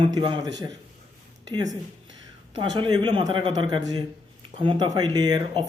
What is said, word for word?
বাংলাদেশের, ঠিক আছে। তো আসলে এগুলো মাথা রাখা দরকার যে ক্ষমতা পাইলে এর